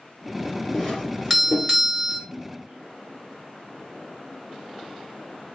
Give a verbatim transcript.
(no speech)